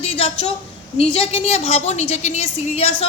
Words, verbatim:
দিয়ে যাচ্ছ নিজেকে নিয়ে ভাবো, নিজেকে নিয়ে সিরিয়াস